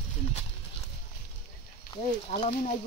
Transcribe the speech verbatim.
এই আলামিন